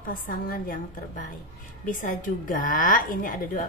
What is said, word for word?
pasangan yang terbaik. Bisa juga ini ada dua